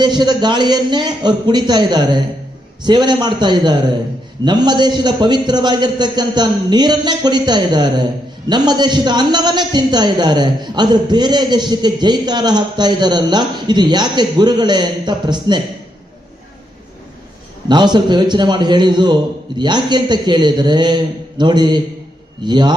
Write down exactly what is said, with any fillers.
ದೇಶದ ಗಾಳಿಯನ್ನೇ ಅವ್ರು ಕುಡಿತಾ ಇದ್ದಾರೆ, ಸೇವನೆ ಮಾಡ್ತಾ ಇದ್ದಾರೆ. ನಮ್ಮ ದೇಶದ ಪವಿತ್ರವಾಗಿರ್ತಕ್ಕಂಥ ನೀರನ್ನೇ ಕುಡಿತಾ ಇದ್ದಾರೆ, ನಮ್ಮ ದೇಶದ ಅನ್ನವನ್ನೇ ತಿಂತಾ ಇದ್ದಾರೆ. ಆದ್ರೆ ಬೇರೆ ದೇಶಕ್ಕೆ ಜೈಕಾರ ಹಾಕ್ತಾ ಇದ್ದಾರಲ್ಲ, ಇದು ಯಾಕೆ ಗುರುಗಳೇ ಅಂತ ಪ್ರಶ್ನೆ. ನಾವು ಸ್ವಲ್ಪ ಯೋಚನೆ ಮಾಡಿ ಹೇಳಿದ್ದು ಇದು ಯಾಕೆ ಅಂತ ಕೇಳಿದರೆ, ನೋಡಿ, ಯಾ